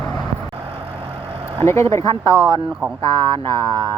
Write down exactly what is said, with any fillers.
อันนี้ก็จะเป็นขั้นตอนของการ